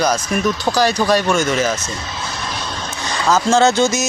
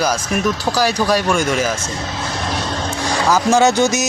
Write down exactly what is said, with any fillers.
গাছ কিন্তু থোকায় থোকায় পড়ে ধরে আছে। আপনারা যদি